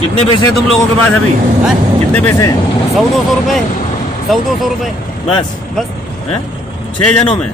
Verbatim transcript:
कितने पैसे हैं तुम लोगों के पास अभी? है? कितने पैसे हैं? सौ दो सौ रुपए, सौ दो सौ रुपए बस बस है छह जनों में।